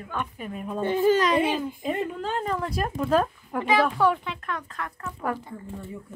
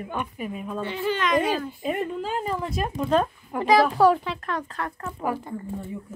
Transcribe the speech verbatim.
Aferin benim halama. Emir, Emir bunlar ne olacak burada? Bak, burada portakal, kaska portakal. Bunlar yok.